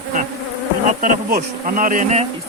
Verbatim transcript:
Heh. Bunun alt tarafı boş. Ana araya ne?